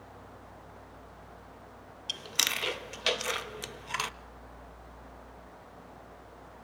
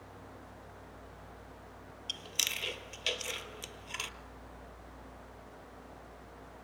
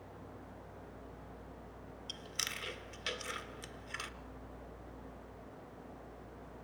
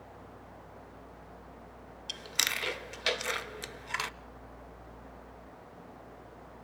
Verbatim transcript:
(no speech)